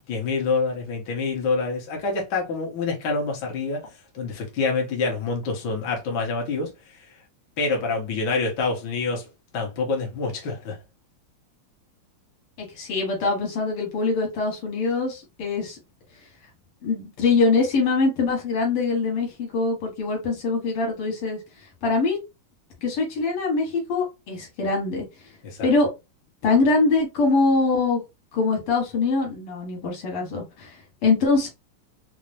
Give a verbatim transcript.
diez mil dólares, veinte mil dólares. Acá ya está como un escalón más arriba, donde efectivamente ya los montos son harto más llamativos. Pero para un billonario de Estados Unidos tampoco es mucho, la verdad. Es que sí, pues estaba pensando que el público de Estados Unidos es trillonésimamente más grande que el de México, porque igual pensemos que, claro, tú dices, para mí, que soy chilena, México es grande. Exacto. Pero tan grande como, como Estados Unidos, no, ni por si acaso. Entonces,